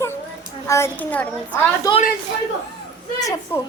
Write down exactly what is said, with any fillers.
అది కింద పడింది చెప్పు